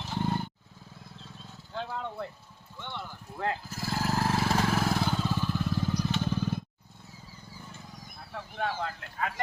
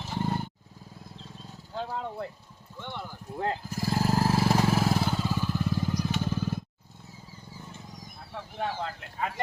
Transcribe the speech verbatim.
ઘર વાળો હોય હોય વાળો હોય આટલા પૂરા પાટલે આટલા